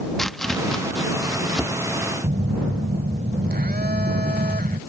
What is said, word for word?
(no speech)